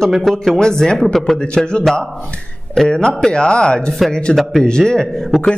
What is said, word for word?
Também coloquei um exemplo para poder te ajudar. É, na P A, diferente da P G, o